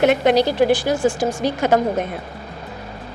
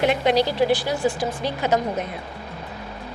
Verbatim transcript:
Collect करने के traditional systems भी ख़त्म हो गए हैं।